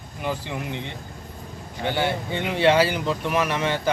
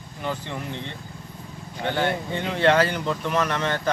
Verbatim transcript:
nursing home निगे बेले इनु यहाँ बर्तमान आम